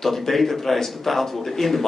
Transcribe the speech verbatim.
dat die betere prijzen betaald worden in de